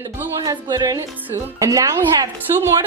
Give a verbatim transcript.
The blue one has glitter in it too. And now we have two more to